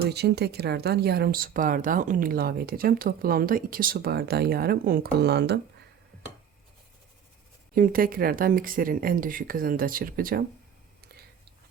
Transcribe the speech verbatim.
için tekrardan yarım su bardağı un ilave edeceğim. Toplamda iki su bardağı yarım un kullandım. Şimdi tekrardan mikserin en düşük hızında çırpacağım.